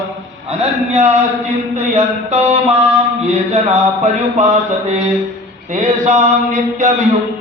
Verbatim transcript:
अनन्याश्चिन्तयन्तो मां ये जना पर्युपासते तेषां नित्यविमुक्तिः